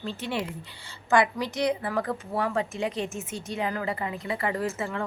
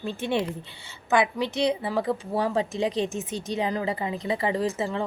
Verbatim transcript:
അഡ്മിറ്റിന് എഴുതി. അപ്പോൾ അഡ്മിറ്റ് നമുക്ക് പോകാൻ പറ്റില്ല, കെ ടി സി ടിയിലാണ് ഇവിടെ കാണിക്കുന്നത്. കടുവയിൽ തങ്ങൾ